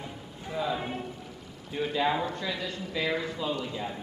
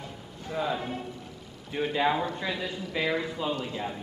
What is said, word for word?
Good. Do a downward transition very slowly, Gabby.